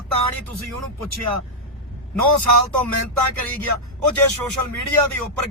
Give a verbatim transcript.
ਤਾਂ ਨਹੀਂ ਤੁਸੀਂ ਉਹਨੂੰ ਪੁੱਛਿਆ। ਨੌ ਸਾਲ ਤੋਂ ਮਿਹਨਤਾਂ ਕਰੀ ਗਿਆ। ਉਹ ਜੇ ਸੋਸ਼ਲ ਮੀਡੀਆ ਦੇ ਉੱਪਰ